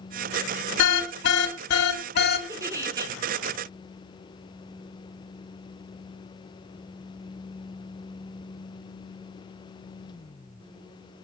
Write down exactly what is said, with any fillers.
(no speech)